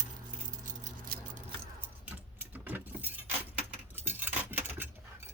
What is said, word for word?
(no speech)